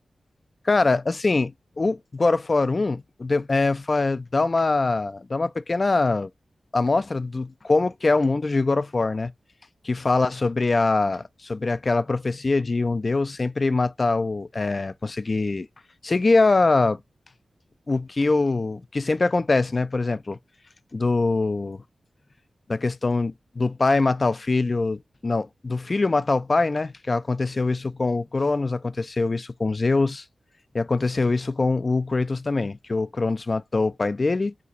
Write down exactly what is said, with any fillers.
Cara, assim, o God of War um de- é, fa- dá uma, dá uma pequena amostra do como que é o mundo de God of War, né? Que fala sobre, a, sobre aquela profecia de um deus sempre matar o... é, conseguir seguir a, o que, o que sempre acontece, né? Por exemplo, do, da questão do pai matar o filho... Não, do filho matar o pai, né? Que aconteceu isso com o Cronos, aconteceu isso com Zeus... E aconteceu isso com o Kratos também, que o Cronos matou o pai dele